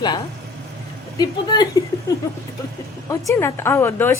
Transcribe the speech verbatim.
ఇట్లా తిప్పుతుంది వచ్చిందా దోశ